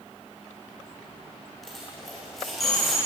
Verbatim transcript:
(no speech)